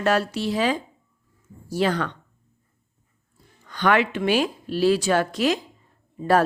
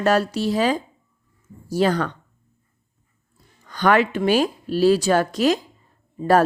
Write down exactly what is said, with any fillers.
डालती है यहाँ, हार्ट में ले जाके डाल